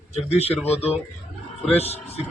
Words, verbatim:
ಜಗದೀಶ್ ಇರ್ಬೋದು, ಸುರೇಶ್